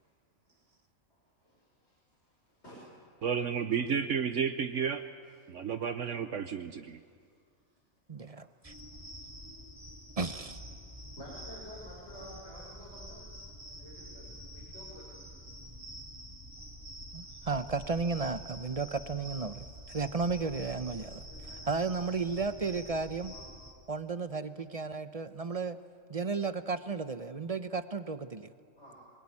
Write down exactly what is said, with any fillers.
അതുപോലെ നിങ്ങൾ B J P വിജയിപ്പിക്കുക, നല്ല ഭരണം ഞങ്ങൾ കാഴ്ചവെച്ചിരിക്കും. ആ കർട്ടനിങ് എന്നാക്കാം, വിൻഡോ കർട്ടനിങ് എന്ന് പറയും. ഇത് എക്കണോമിക് ഒരു ലാംഗ്വേജ് അത്. അതായത് നമ്മൾ ഇല്ലാത്ത ഒരു കാര്യം ഉണ്ടെന്ന് ധരിപ്പിക്കാനായിട്ട് നമ്മൾ ജനലിലൊക്കെ കർട്ടൻ ഇടത്തില്ലേ, വിൻഡോയ്ക്ക് കർട്ടൻ ഇട്ട് വെക്കത്തില്ലേ?